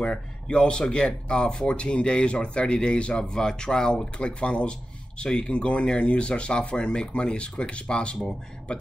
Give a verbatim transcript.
where you also get uh, fourteen days or thirty days of uh, trial with ClickFunnels, so you can go in there and use their software and make money as quick as possible. But